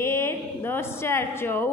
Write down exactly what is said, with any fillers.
તેર દસ ચાર ચૌદ